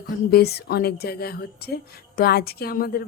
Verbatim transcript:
এখন বেশ অনেক জায়গায় হচ্ছে। তো আজকে আমাদের